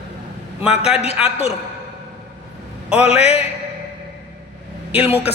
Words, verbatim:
maka diatur oleh ilmu kesehatan